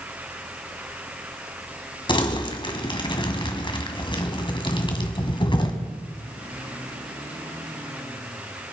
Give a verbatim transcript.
(no speech)